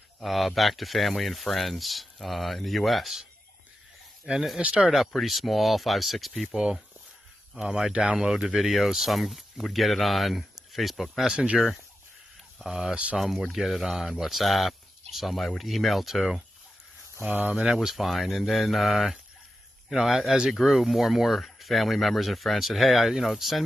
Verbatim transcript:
uh, back to family and friends uh, in the U S And it started out pretty small, five, six people. Um, I download the videos. Some would get it on Facebook Messenger. Uh, some would get it on WhatsApp. Some I would email to. Um, and that was fine. And then, uh, you know, as it grew, more and more family members and friends said, hey, I, you know, send